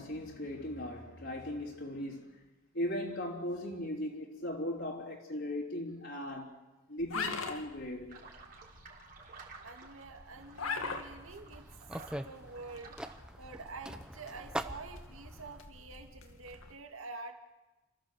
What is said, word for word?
Since creating art, writing stories, even composing music, it's the boat of accelerating and living ungraved. and we- and living its Okay. uh, world. Third, I, j- I saw a piece of A I generated art